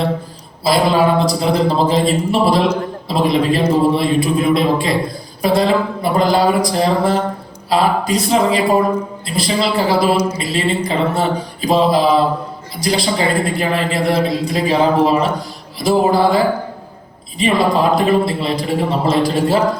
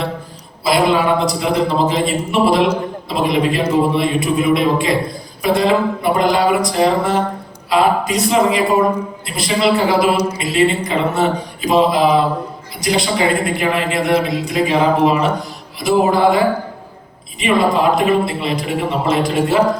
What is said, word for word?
വൈറലാണെന്ന ചിത്രത്തിൽ നമുക്ക് ഇന്നു മുതൽ നമുക്ക് ലഭിക്കാൻ പോകുന്നത് യൂട്യൂബിലൂടെ ഒക്കെ. അപ്പൊ എന്തായാലും നമ്മളെല്ലാവരും ചേർന്ന് ആ ടീസർ ഇറങ്ങിയപ്പോൾ നിമിഷങ്ങൾക്കകത്ത് മില്യണിൽ കടന്ന് ഇപ്പോ അഞ്ചു ലക്ഷം കഴിഞ്ഞ് നിൽക്കുകയാണ്. ഇനി അത് മില്യത്തിലേക്ക് കയറാൻ പോവാണ്. അതുകൂടാതെ ഇനിയുള്ള പാട്ടുകളും നിങ്ങൾ ഏറ്റെടുക്കുക, നമ്മൾ ഏറ്റെടുക്കുക.